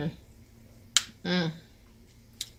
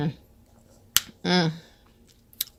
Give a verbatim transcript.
Mm.